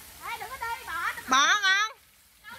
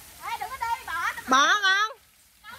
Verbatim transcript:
Bỏ con.